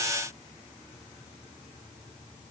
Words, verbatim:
(no speech)